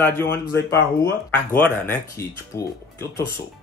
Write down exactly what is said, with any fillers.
de ônibus aí pra rua. Agora, né, que, tipo, que eu tô solteiro,